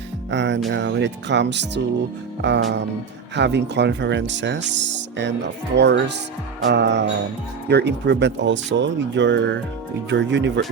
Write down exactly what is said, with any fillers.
and uh, when it comes to um, having conferences, and of course um, your improvement also with your with your universe